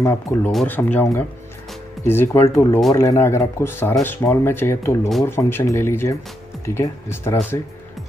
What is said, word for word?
मैं आपको लोअर समझाऊंगा। इज इक्वल टू लोअर लेना, अगर आपको सारा स्मॉल में चाहिए तो लोअर फंक्शन ले लीजिए, ठीक है, इस तरह से।